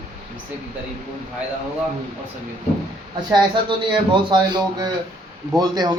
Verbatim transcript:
जिससे कि गरीब को भी फायदा होगा और सभी को। अच्छा, ऐसा तो नहीं है बहुत सारे लोग बोलते होंगे